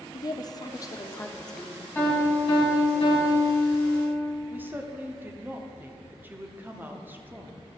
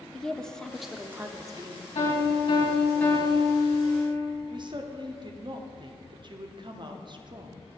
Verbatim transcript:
He gave a savage little hug this week. We certainly did not think that you would come out strong.